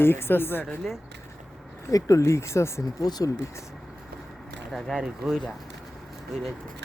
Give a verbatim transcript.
leaks আছে একটু leaks আছে প্রচুর লিক্স গাড়ি গইরা